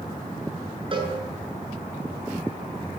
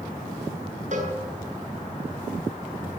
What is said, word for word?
(no speech)